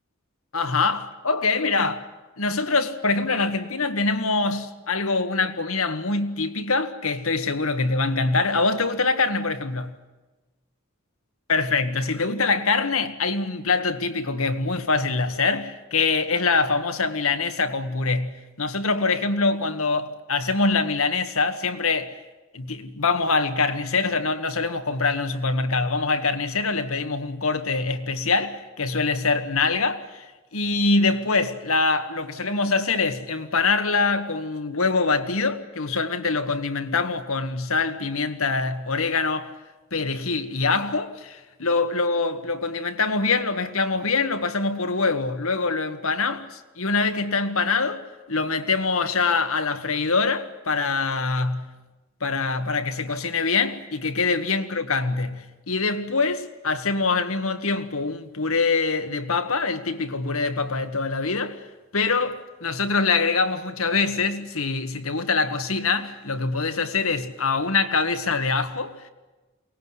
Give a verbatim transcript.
Ajá, ok, mira, nosotros, por ejemplo, en Argentina tenemos algo, una comida muy típica que estoy seguro que te va a encantar. ¿A vos te gusta la carne, por ejemplo? Perfecto, si te gusta la carne, hay un plato típico que es muy fácil de hacer, que es la famosa milanesa con puré. Nosotros, por ejemplo, cuando hacemos la milanesa, siempre ti- vamos al carnicero, o sea, no, no solemos comprarla en un supermercado, vamos al carnicero, le pedimos un corte especial, que suele ser nalga, y después la- lo que solemos hacer es empanarla con huevo batido, que usualmente lo condimentamos con sal, pimienta, orégano, perejil y ajo. Lo, lo- lo condimentamos bien, lo mezclamos bien, lo pasamos por huevo, luego lo empanamos y una vez que está empanado, lo metemos ya a la freidora para, para, para que se cocine bien y que quede bien crocante. Y después hacemos al mismo tiempo un puré de papa, el típico puré de papa de toda la vida, pero nosotros le agregamos muchas veces, si, si te gusta la cocina, lo que podés hacer es a una cabeza de ajo,